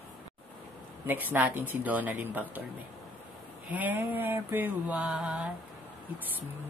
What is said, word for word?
Next natin si Donalyn Bartolome. Everyone, it's me.